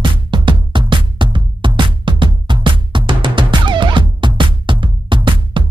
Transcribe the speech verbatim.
(no speech)